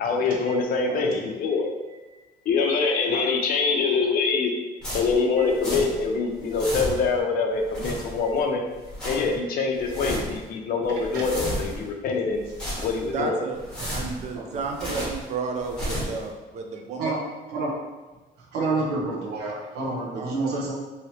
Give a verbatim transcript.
out here doing the same thing he was doing. You know what I'm saying? And then he changes his ways, and then he wanted to commit, and he, you know, settle down or whatever, and commit to one woman. And yeah, he changed his ways. He, he's no longer doing those things. He repented in what he was That's doing. That's the example that you brought up with the, with the woman. Hold on, hold on, hold on, hold on, hold on, hold on. Did you want to say something?